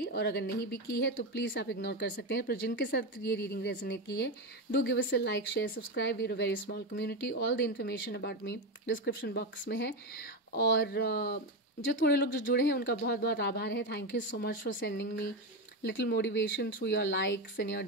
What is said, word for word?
और अगर नहीं भी की है तो प्लीज़ आप इग्नोर कर सकते हैं। पर जिनके साथ ये रीडिंग रेजोनेट की है, do give us a like, share, subscribe. We are a very small community. All the information about me description box में है। और जो थोड़े लोग जो जुड़े हैं उनका बहुत बहुत आभार है। Thank you so much for sending me little motivation through your likes and your